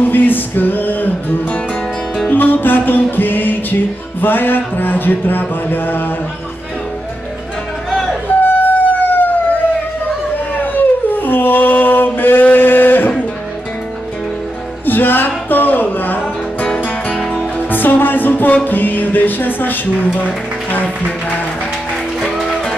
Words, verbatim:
Piscando, não tá tão quente, vai atrás de trabalhar. Vou mesmo, já tô lá. Só mais um pouquinho, deixa essa chuva afinar.